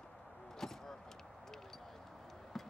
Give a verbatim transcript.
Perfect. Really nice.